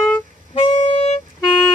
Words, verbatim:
(no speech)